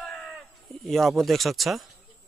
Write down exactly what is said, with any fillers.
यो आप देख सक्छ